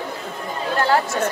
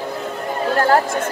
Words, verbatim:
Relax.